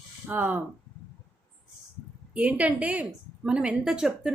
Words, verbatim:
ఏంటంటే మనం ఎంత చెప్తున్నా